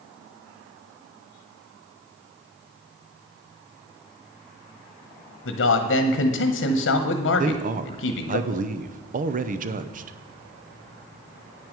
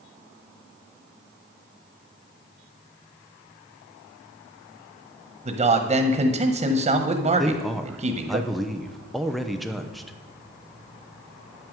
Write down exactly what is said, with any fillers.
The dog then contents himself with They barking and are, keeping I going. believe, already judged.